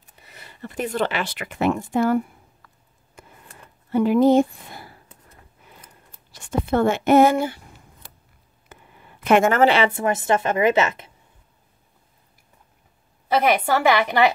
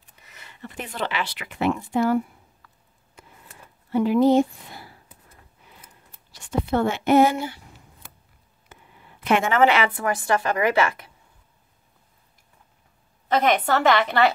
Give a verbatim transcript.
I'll put these little asterisk things down underneath just to fill that in. Okay, then I'm going to add some more stuff. I'll be right back. Okay, so I'm back, and I